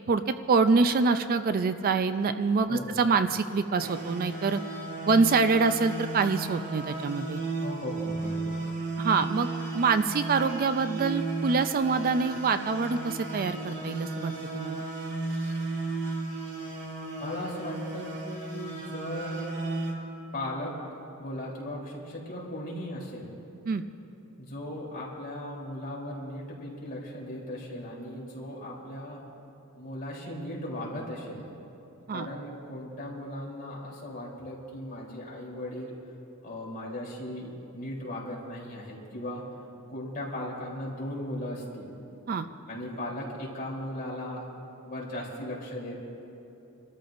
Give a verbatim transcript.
थोडक्यात कोऑर्डिनेशन असणं गरजेचं आहे. न मगच हो. त्याचा मानसिक विकास होतो. नाहीतर वन साइडेड असेल तर काहीच होत नाही त्याच्यामध्ये. हो, हो. बरोबर. हां, मग मानसिक आरोग्याबद्दल खुल्या संवादाने वातावरण कसे तयार करता येईल असं वाटतं तुम्हाला? मला असं वाटतं, की जर पालक बोला किंवा शिक्षक किंवा कोणीही असेल, हं, जो आपल्या मुलावर नीटपैकी लक्ष देत असेल आणि जो आपल्या मुलाशी नीट वागत असेल. हां, कारण कोणत्या मुलांना असं वाटलं, की माझे आई-वडील अ, माझ्याशी नीट वागत नाही आहेत किंवा कोणत्या पालकांना दोन मुलं असतील हां, आणि पालक एका मुलाला वर जास्ती लक्ष देत